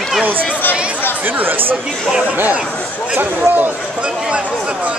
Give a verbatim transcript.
Interesting. Man.